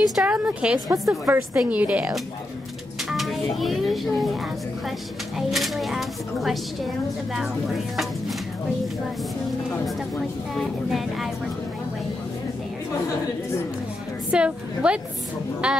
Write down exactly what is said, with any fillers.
When you start on the case, what's the first thing you do? I usually ask questions. I usually ask questions about where you last, where you've last seen it and stuff like that, and then I work my way from there. So, what's uh,